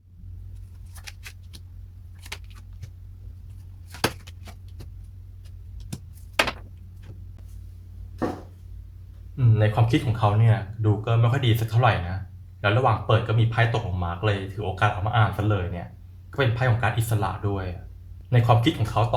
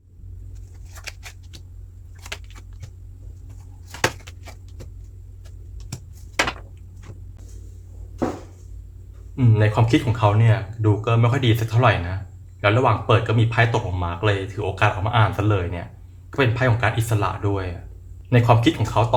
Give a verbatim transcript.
อืมในความคิดของเขาเนี่ยดูก็ไม่ค่อยดีสักเท่าไหร่นะแล้วระหว่างเปิดก็มีไพ่ตกลงมาก็เลยถือโอกาสออกมาอ่านซะเลยเนี่ยก็เป็นไพ่ของการอิสระด้วยในความคิดของเขา